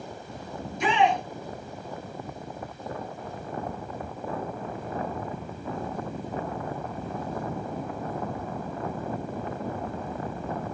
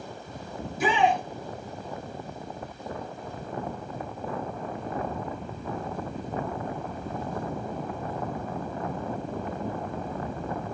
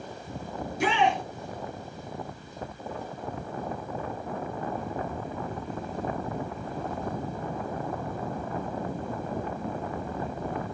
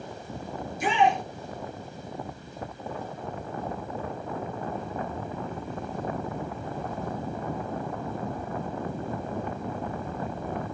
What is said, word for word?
(no speech)